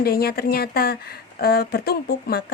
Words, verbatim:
seandainya ternyata e, bertumpuk, maka